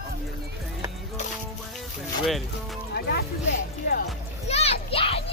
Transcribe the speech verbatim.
Ready. I got you back. Yo. Yes, yes, yes.